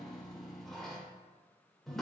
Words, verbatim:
(no speech)